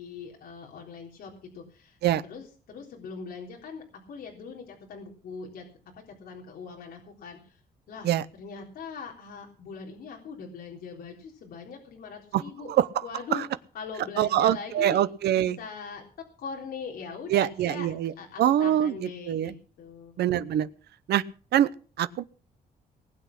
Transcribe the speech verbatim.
eee, online shop gitu. Nah Iya. terus terus sebelum belanja kan aku lihat dulu nih catatan buku jat apa, catatan keuangan aku kan. Lah Iya. ternyata, ha bulan ini aku udah belanja baju sebanyak lima ratus Oh. ribu. Waduh kalau Oh, belanja oke lagi oke. bisa tekor nih. Ya udah Iya iya akhirnya, iya iya. eee, aku Oh tahan deh gitu ya. gitu. Bener bener. Nah kan aku